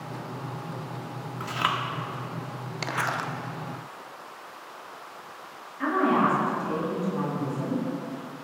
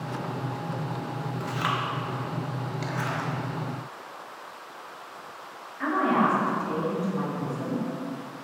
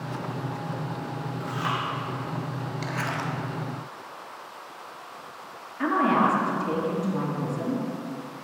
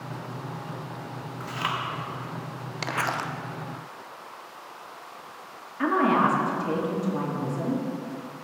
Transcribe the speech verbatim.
Am I asked to take you to my prison?